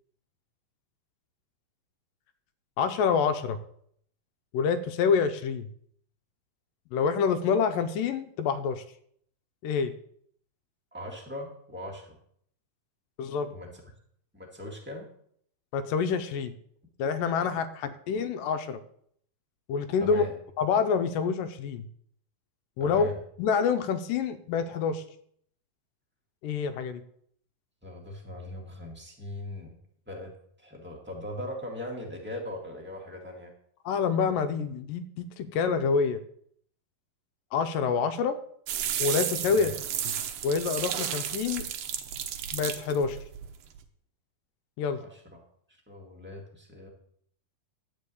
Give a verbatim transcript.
عشرة وعشرة، ولا تساوي عشرين. لو احنا ضفنا لها خمسين تبقى حداشر. ايه؟ عشرة وعشرة بالظبط. وما تساويش ما تساويش كام؟ ما تساويش عشرين. يعني احنا معانا حاجتين عشرة، والاتنين دول مع بعض ما بيساويش عشرين، ولو ضفنا عليهم خمسين بقت حداشر. ايه هي الحاجة دي؟ لو ضفنا عليهم خمسين بقت حداشر. طب ده ده رقم يعني الإجابة ولا الإجابة حاجة تانية؟ أعلم بقى. مع دي دي دي تركاية لغوية. عشرة وعشرة ولا تساوي عشرين، وإذا أضفنا خمسين بقت حداشر. يلا. عشرة عشرة ولا تساوي